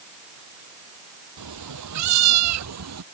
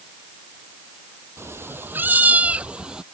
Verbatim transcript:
(no speech)